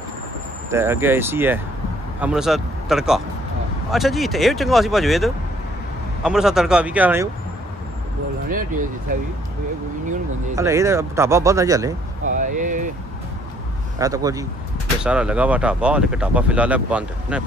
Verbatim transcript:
ते अग्गें इसी है अमृतसर तड़का। अच्छा जी इत्थे एह् चंगा सी भाजी तो अमृतसर तड़का भी क्या खाने हले ये ढाबा बंद है जी हले है तो को जी सारा लगा हुआ ढाबा लेकिन ढाबा फिलहाल है बंद।